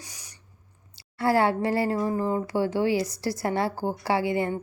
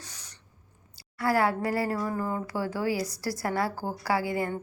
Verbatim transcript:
ಅದಾದಮೇಲೆ ನೀವು ನೋಡ್ಬೋದು ಎಷ್ಟು ಚೆನ್ನಾಗಿ ಕುಕ್ ಆಗಿದೆ ಅಂತ.